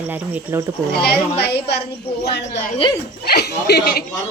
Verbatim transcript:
എല്ലാരും വീട്ടിലോട്ട് പോവാണ്.